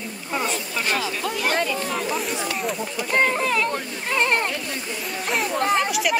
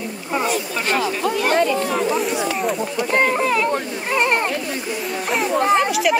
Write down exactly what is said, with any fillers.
Хорошая фотография.